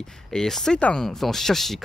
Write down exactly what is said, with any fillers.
えー、水筒这种休息